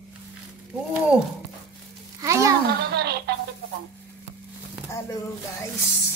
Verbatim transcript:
Oh. Ayo. Halo guys.